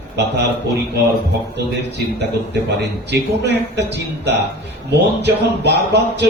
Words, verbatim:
বা তার পরিকর ভক্তদের চিন্তা করতে পারেন। যে কোনো একটা চিন্তা মন যখন বারবার